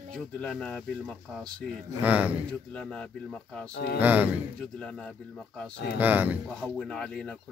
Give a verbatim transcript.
جد لنا بالمقاصد آمين جد لنا بالمقاصد آمين جد لنا بالمقاصد آمين وهون علينا كل